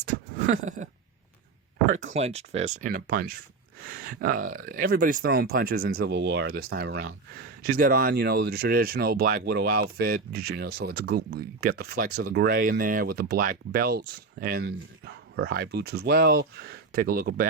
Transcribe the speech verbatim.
Her clenched fist in a punch. Uh, everybody's throwing punches in Civil War this time around. She's got on, you know, the traditional Black Widow outfit, you know, so it's got the flecks of the gray in there with the black belts and her high boots as well. Take a look back.